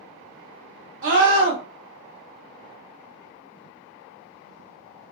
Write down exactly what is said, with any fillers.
(no speech)